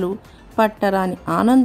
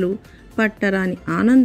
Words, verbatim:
పట్టరాని ఆనందం